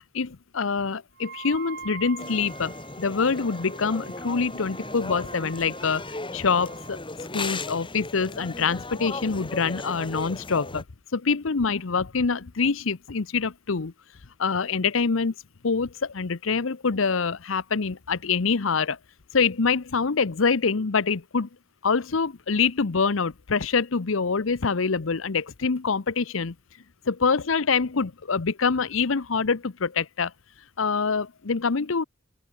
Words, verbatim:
If uh, if humans didn't sleep, uh, the world would become truly twenty-four by seven. Like uh, shops, schools, offices, and transportation would run uh, non-stop. So people might work in uh, three shifts instead of two. Uh, entertainment, sports, and travel could uh, happen in at any hour. So it might sound exciting, but it could also lead to burnout, pressure to be always available, and extreme competition. So personal time could uh, become even harder to protect. Uh, then coming to